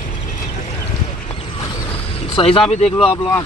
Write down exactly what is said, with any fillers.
सहीजा भी देख लो आप लोग।